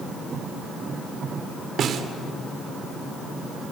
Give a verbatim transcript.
(no speech)